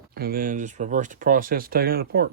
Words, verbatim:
and then just reverse the process of taking it apart.